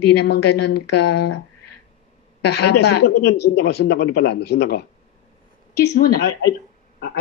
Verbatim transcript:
Di naman ganun ka Hindi, kahaba. sundan ko na, sundan ko, sundan ko na pala, no, sundan ko. Kiss muna. I, I,